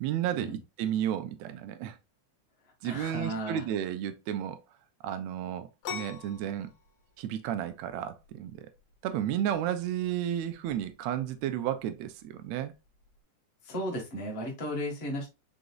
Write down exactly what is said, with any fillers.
みんなで行ってみようみたいなね。自分ひとりはあ。で言っても、あの、ね、全然響かないからっていうんで、多分みんな同じ風に感じてるわけですよね。そうですね、割と冷静な